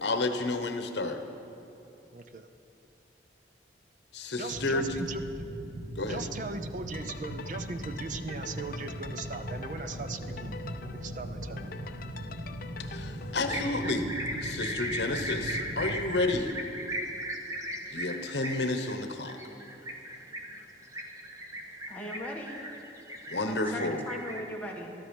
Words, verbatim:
I'll let you know when to start. Okay. Sister. Just, just, Go ahead. Just tell its audience, just introduce me and say audience going to start. And when I start speaking, you can start my time. Absolutely. Sister Genesis, are you ready? You have ten minutes on the clock. I am ready. Wonderful. Start the timer when you're ready.